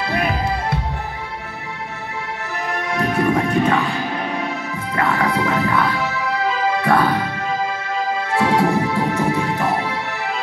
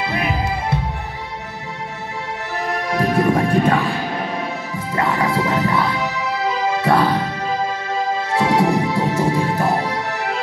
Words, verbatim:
Di kehidupan kita, secara sebenarnya, kan, suatu tujuh diri